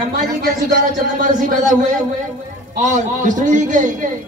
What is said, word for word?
ब्रह्मा जी के द्वारा चंद्रमा ऋषि पैदा हुए और विष्णु जी के